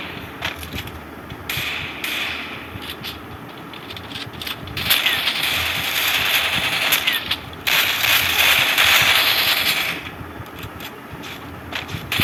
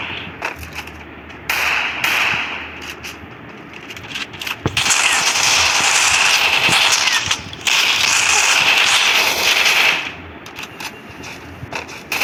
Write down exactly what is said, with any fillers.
(no speech)